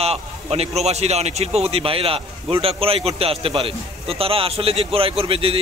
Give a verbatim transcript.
অনেক প্রবাসীরা অনেক শিল্পপতি ভাইরা গরুটা ক্রয় করতে আসতে পারে। তো তারা আসলে যে ক্রয় করবে যে